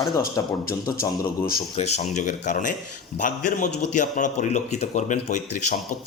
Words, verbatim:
সাড়ে দশটা পর্যন্ত চন্দ্র গুরু শুক্রের সংযোগের কারণে ভাগ্যের মজবুতি আপনারা পরিলক্ষিত করবেন। পৈতৃক সম্পত্তি